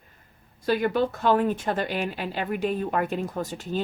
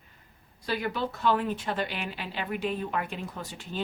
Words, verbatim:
So you're both calling each other in, and every day you are getting closer to